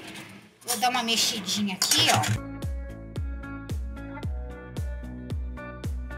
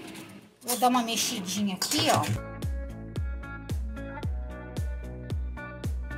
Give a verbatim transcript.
Vou dar uma mexidinha aqui, ó.